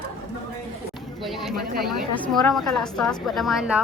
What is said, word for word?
Mas mura makalastos, buat naman lang.